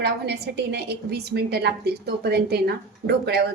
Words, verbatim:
ढोकळा होण्यासाठी ना एक वीस मिनिटं लागतील. तोपर्यंत ना ढोकळ्यावर